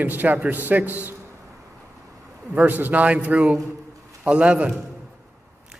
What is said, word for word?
Chapter six, verses nine through eleven.